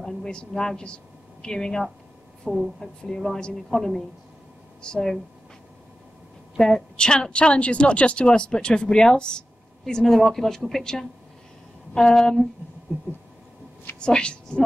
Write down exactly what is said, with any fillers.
and we're now just gearing up for hopefully a rising economy. So there are cha challenges not just to us but to everybody else. Here's another archaeological picture. Um, sorry.